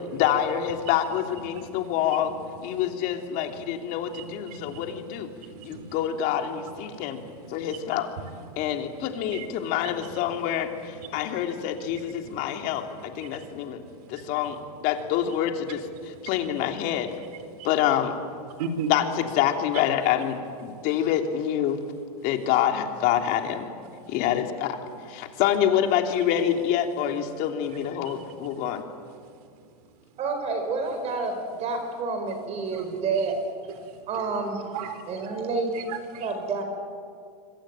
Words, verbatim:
Dyer, his back was against the wall. He was just like, he didn't know what to do. So what do you do? You go to God and you seek him for his help. And it put me to mind of a song where I heard it said, Jesus is my help. I think that's the name of the song. That those words are just playing in my head. But um, that's exactly right. I, I mean, David knew that God, God had him. He had his back. Sonia, what about you? Ready yet, or you still need me to hold, move on? Okay, what I got, got from it is that, um, and I may have got